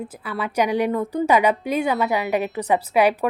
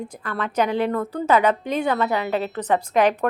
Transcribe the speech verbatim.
আমার চ্যানেলে নতুন তারা প্লিজ আমার চ্যানেলটাকে একটু সাবস্ক্রাইব করুন।